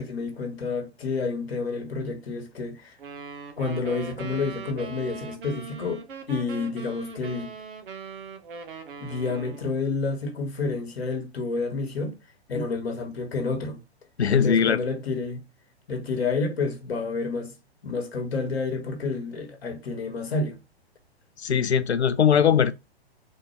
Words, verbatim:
sí me di cuenta que hay un tema en el proyecto y es que cuando lo hice, como lo hice con unas medidas en específico y digamos que el diámetro de la circunferencia del tubo de admisión en uno es más amplio que en otro. Sí, Entonces claro. cuando le tire, le tire aire, pues va a haber más, más caudal de aire porque el- eh, ahí tiene más área. Sí, sí, entonces no es como una convertición.